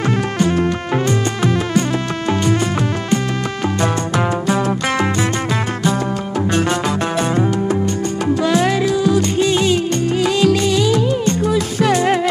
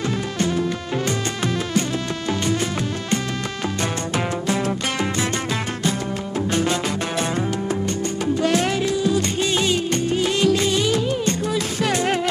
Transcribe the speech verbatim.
(no speech)